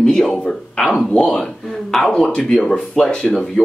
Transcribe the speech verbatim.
me over. I'm one. Mm-hmm. I want to be a reflection of your